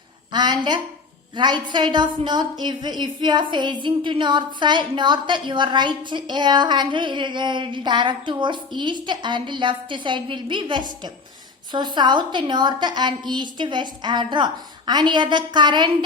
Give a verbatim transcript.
and right side of north. If if you are facing to north side, north, your right uh, hand will uh, direct towards east, and left side will be west. So south, north, and east, west are drawn. And here the current